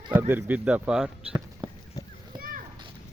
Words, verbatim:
তাদের বিদ্যা পাঠ